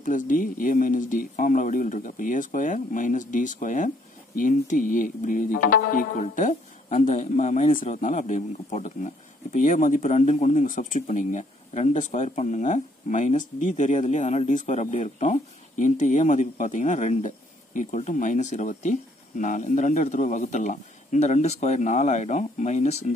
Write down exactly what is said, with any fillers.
plus d a minus d formula வடிவில் இருக்கு. அப்ப a square minus d square into a இப்படி எழுதிக்கலாம் equal to அந்த minus இருபத்தி நாலு அப்படியே போட்டுக்கங்க. இப்போ a மதிப்பு two ன்னு கொண்டு இங்க சப்ஸ்டிட்யூட் பண்ணிக்கங்க. two ஸ்கொயர் பண்ணுங்க minus d தெரியாது இல்லையா, அதனால d ஸ்கொயர் அப்படியே இருக்கட்டும் into a மதிப்பு பாத்தீங்கன்னா two equal to minus இருபத்தி நாலு. இந்த ரெண்டு எடுத்து வகுத்தறலாம். இந்த two ஸ்கொயர் four ஆயிடும் minus